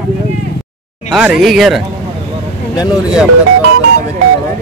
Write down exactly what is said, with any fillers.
ಹಾಂ ರೀ ಈಗ ಯಾರು ಬೆನ್ನೂರಿಗೆ ಅಪಘಾತವಾದಂಥ ವ್ಯಕ್ತಿಗಳು